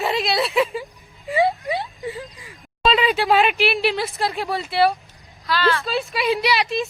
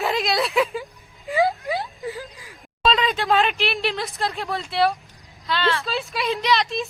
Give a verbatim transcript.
घरे गेले बोल रहे थे मराठी हिंदी मिक्स करके बोलते हो हाँ इसको इसको हिंदी आती है